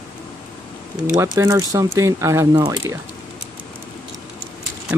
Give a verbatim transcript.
weapon or something. I have no idea.